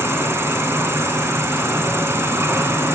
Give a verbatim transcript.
(no speech)